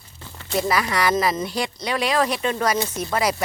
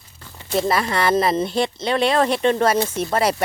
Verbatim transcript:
เป็นอาหารนั่นเฮ็ดเร็วๆเฮ็ดด่วนๆสิบ่ได้